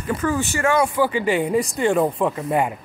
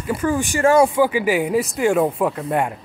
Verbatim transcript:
improve shit all fucking day, and it still don't fucking matter.